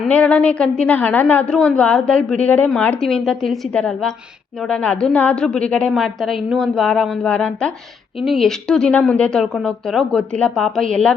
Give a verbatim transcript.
ಹನ್ನೆರಡನೇ ಕಂತಿನ ಹಣನಾದರೂ ಒಂದು ವಾರದಲ್ಲಿ ಬಿಡುಗಡೆ ಮಾಡ್ತೀವಿ ಅಂತ ತಿಳಿಸಿದಾರಲ್ವ, ನೋಡೋಣ ಅದನ್ನಾದರೂ ಬಿಡುಗಡೆ ಮಾಡ್ತಾರೆ. ಇನ್ನೂ ಒಂದು ವಾರ ಒಂದು ವಾರ ಅಂತ ಇನ್ನೂ ಎಷ್ಟು ದಿನ ಮುಂದೆ ತಳ್ಕೊಂಡು ಹೋಗ್ತಾರೋ ಗೊತ್ತಿಲ್ಲ. ಪಾಪ ಎಲ್ಲರ